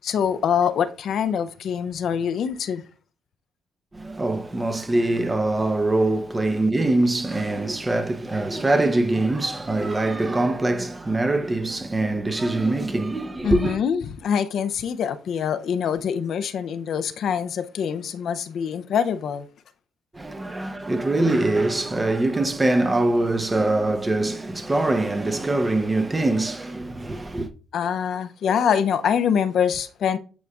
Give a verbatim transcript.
So, uh, what kind of games are you into? Oh, mostly uh, role-playing games and strate- uh, strategy games. I like the complex narratives and decision making. Mm-hmm. I can see the appeal. You know, the immersion in those kinds of games must be incredible. It really is. Uh, you can spend hours uh, just exploring and discovering new things. Uh, yeah, you know, I remember spent